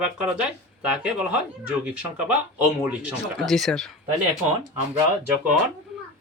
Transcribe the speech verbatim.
ভাগ করা যায় তাকে বলা হয় যৌগিক সংখ্যা বা অমৌলিক সংখ্যা। জি স্যার। তাহলে এখন আমরা যখন